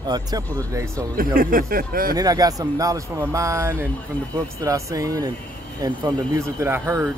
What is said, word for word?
uh, temple today. So, you know, he was, and then I got some knowledge from my mind and from the books that I've seen and, and from the music that I heard.